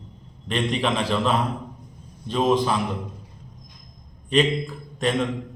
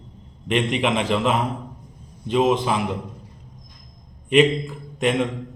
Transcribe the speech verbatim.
ਬੇਨਤੀ ਕਰਨਾ ਚਾਹੁੰਦਾ ਹਾਂ, ਜੋ ਸੰਗ ਇੱਕ ਤਿੰਨ